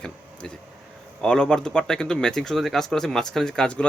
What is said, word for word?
এই যে all over দুপাট্টায় কিন্তু ম্যাচিং সুতা দিয়ে কাজ করা আছে, মাঝখানে যে কাজগুলো